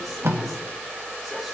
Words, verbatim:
(no speech)